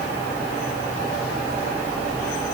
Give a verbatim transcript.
(no speech)